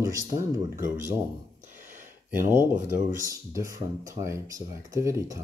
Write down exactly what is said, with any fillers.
understand what goes on in all of those different types of activity types.